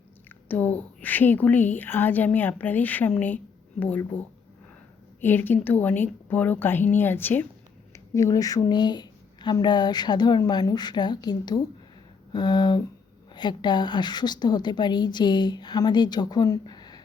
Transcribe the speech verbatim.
তো সেইগুলি আজ আমি আপনাদের সামনে বলবো। এর কিন্তু অনেক বড় কাহিনী আছে, যেগুলো শুনে আমরা সাধারণ মানুষরা কিন্তু একটা আশ্বস্ত হতে পারি যে আমাদের যখন